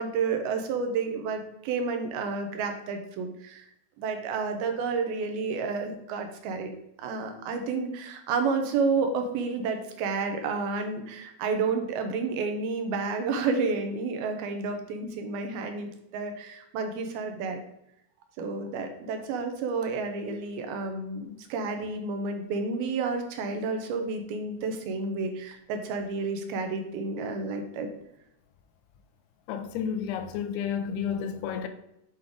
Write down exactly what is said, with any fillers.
to, uh, so they uh, came and uh, grabbed that fruit, but uh, the girl really uh, got scared. uh, I think I'm also uh, feel that scared, uh, and I don't uh, bring any bag or any uh, kind of things in my hand if the monkeys are there. So that that's also a really um, scary moment. When we are child also we think the same way. That's a really scary thing, uh, like that. Absolutely, absolutely, I agree on this point.